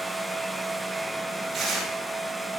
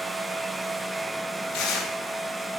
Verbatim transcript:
(no speech)